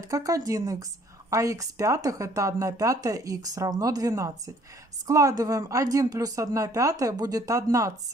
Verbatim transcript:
как один икс, а х пятых это одна пятая х равно двенадцать. Складываем один плюс одна пятая будет одна